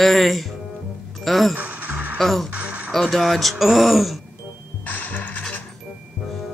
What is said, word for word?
Hey. Oh. Oh. Oh, dodge. Oh.